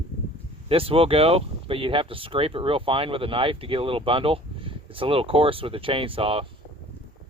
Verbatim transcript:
This will go, but you'd have to scrape it real fine with a knife to get a little bundle. It's a little coarse with a chainsaw.